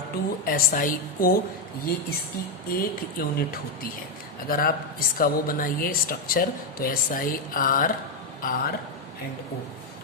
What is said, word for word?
To S I ओ ये इसकी एक यूनिट होती है। अगर आप इसका वो बनाइए स्ट्रक्चर तो S I R are and O